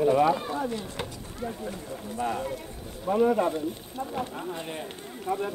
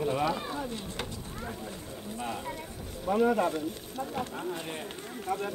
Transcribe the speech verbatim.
Va. Vamos a dar.